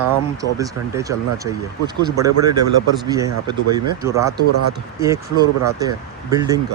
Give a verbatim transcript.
काम चौबीस घंटे चलना चाहिए। कुछ कुछ बड़े बड़े डेवलपर्स भी हैं यहाँ पे दुबई में जो रातों रात एक फ्लोर बनाते हैं बिल्डिंग का।